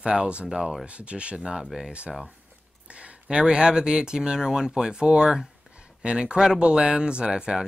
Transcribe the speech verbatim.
thousand dollars. It just should not be. So there we have it, the eighteen millimeter one point four, an incredible lens that I found